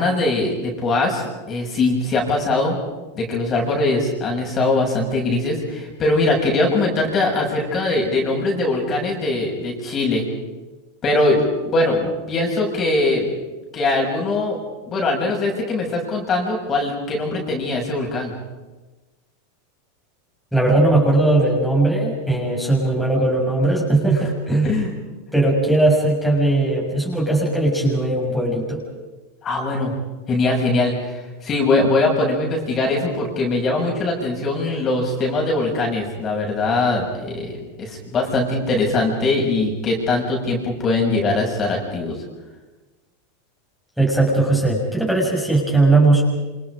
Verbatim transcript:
de, de Poás, eh, sí, sí ha pasado de que los árboles han estado bastante grises, pero mira, quería comentarte a- acerca de, de nombres de volcanes de, de Chile, pero bueno, pienso que, que alguno, bueno, al menos de este que me estás contando, ¿cuál, qué nombre tenía ese volcán? La verdad no me acuerdo del nombre, eh, soy muy malo con los nombres, pero queda cerca de, es un volcán cerca de Chiloé, un pueblito. Ah, bueno, genial, genial. Sí, voy, voy a ponerme a investigar eso porque me llama mucho la atención los temas de volcanes. La verdad, eh, es bastante interesante y qué tanto tiempo pueden llegar a estar activos. Exacto, José. ¿Qué te parece si es que hablamos